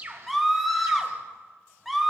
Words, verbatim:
(no speech)